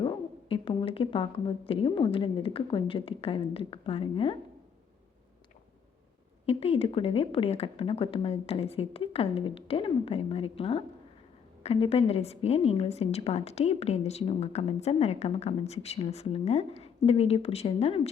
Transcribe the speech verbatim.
இப்போ உங்களுக்கே பார்க்கும்போது தெரியும், முதல்ல இருந்ததுக்கு கொஞ்சம் திக்காய் வந்திருக்கு பாருங்கள். இப்போ இது கூடவே பொடியாக கட் பண்ண கொத்தமல்லி தழை சேர்த்து கலந்து விட்டுட்டு நம்ம பரிமாறிக்கலாம். கண்டிப்பாக இந்த ரெசிபியை நீங்களும் செஞ்சு பார்த்துட்டு எப்படி இருந்துச்சுன்னு உங்கள் கமெண்ட்ஸை மறக்காமல் கமெண்ட் செக்ஷனில் சொல்லுங்கள். இந்த வீடியோ பிடிச்சிருந்தால் நம்ம